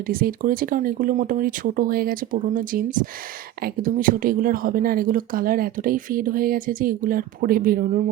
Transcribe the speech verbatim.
Decide করেছি, কারণ এগুলো মোটামুটি ছোট হয়ে গেছে, পুরোনো জিন্স একদমই ছোট, এগুলোর হবে না। আর এগুলো কালার এতটাই ফেড হয়ে গেছে যে এগুলো আর পরে বেরোনোর